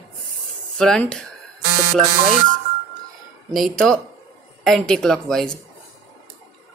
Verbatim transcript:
Front तो clockwise, नहीं तो एंटी क्लॉकवाइज।